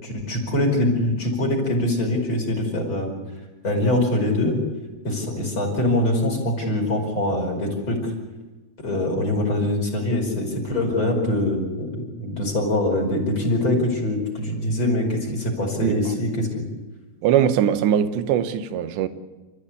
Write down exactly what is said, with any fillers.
Tu, tu connectes les, tu connectes les deux séries, tu essaies de faire euh, un lien entre les deux, et ça, et ça a tellement de sens quand tu comprends euh, des trucs euh, au niveau de la deuxième série, et c'est c'est plus agréable de, de savoir euh, des, des petits détails que tu, que tu te disais, mais qu'est-ce qui s'est passé ici, qu'est-ce que... Oh non, moi, ça m'a- ça m'arrive tout le temps aussi, tu vois. Genre,